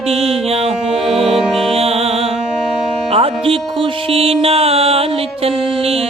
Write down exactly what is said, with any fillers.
ਦੀਆਂ ਹੋ ਗਈਆਂ, ਅੱਜ ਖੁਸ਼ੀ ਨਾਲ ਚੱਲੀ